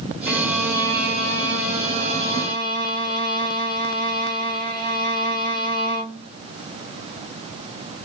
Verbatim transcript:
(no speech)